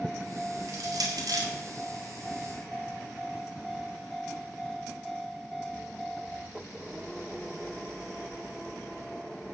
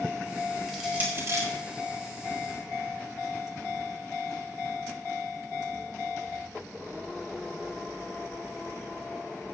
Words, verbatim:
(no speech)